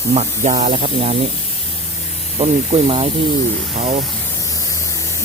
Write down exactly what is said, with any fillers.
หมักยาแล้วครับงานนี้ต้นกล้วยไม้ที่เขา